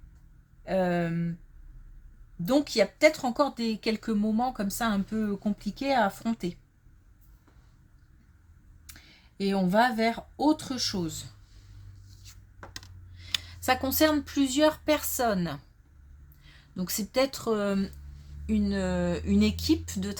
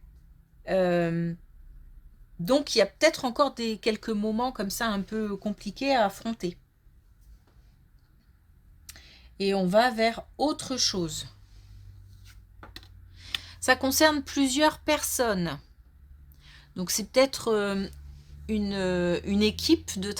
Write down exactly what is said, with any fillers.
Euh, donc il y a peut-être encore des quelques moments comme ça un peu compliqués à affronter. Et on va vers autre chose. Ça concerne plusieurs personnes. Donc c'est peut-être euh, une, une équipe de